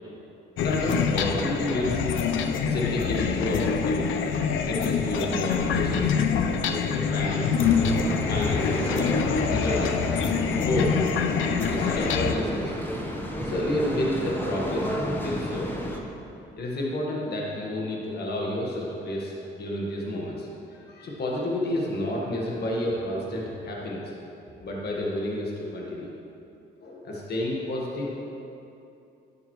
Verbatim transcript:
It is important that you need to allow yourself rest during these moments. So, positivity is not measured by a constant happiness, but by the willingness to continue. And staying positive